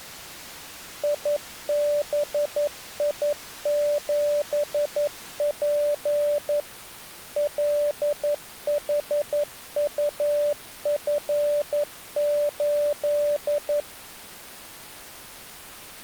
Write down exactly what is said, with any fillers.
(no speech)